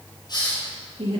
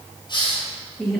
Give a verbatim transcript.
Iya.